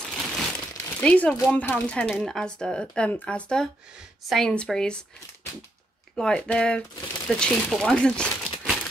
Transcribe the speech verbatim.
These are one pound ten in Asda, um, Asda, Sainsbury's. Like, they're the cheaper ones.